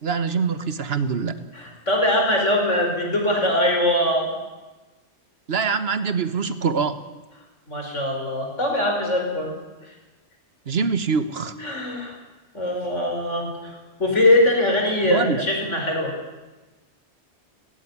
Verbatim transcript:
لا انا جيم رخيص الحمد لله. طب يا عم هتلاقيهم بيدوك واحده ايوه. لا يا عم عندي بيفروش القرآن. ما شاء الله. طب يا عم زي الفل. جيم شيوخ. آه. وفي ايه تاني اغاني شايف انها حلوه؟